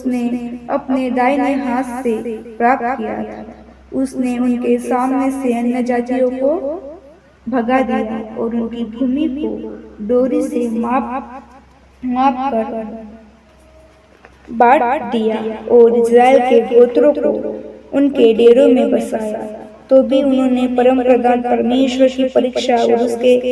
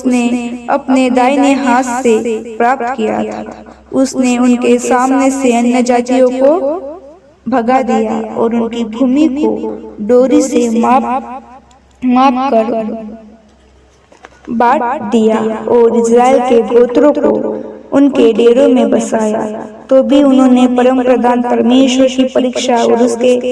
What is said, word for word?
उसने अपने दाहिने हाथ से प्राप्त किया था। उसने उनके सामने से अन्य जातियों को भगा दिया और उनकी भूमि को डोरी से माप माप कर बांट दिया और इज़राइल के गोत्रों को उनके डेरों में बसाया। तो भी उन्होंने परम प्रधान परमेश्वर की परीक्षा और उसके